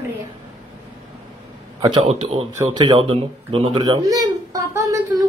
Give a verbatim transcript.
अच्छा, ਉੱਥੇ ਜਾਓ ਦੋਨੋਂ ਦੋਨੋਂ ਉਧਰ ਜਾਓ। नहीं पापा मैं